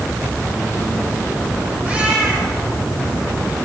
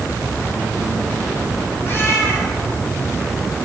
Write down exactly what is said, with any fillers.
(no speech)